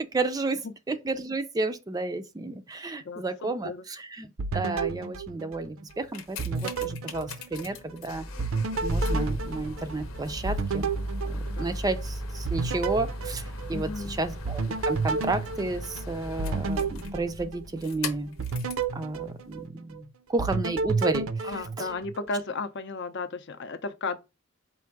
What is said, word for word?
Горжусь, горжусь тем, что, да, я с ними Да, знакома. супер. Да, я очень довольна их успехом, поэтому вот тоже, пожалуйста, пример, когда можно на интернет-площадке начать с с ничего. И вот Мгм. сейчас, да, у них там контракты с, э, производителями, ам, кухонной утвари. А, да, они показы а, поняла, да, то есть, а, это в ка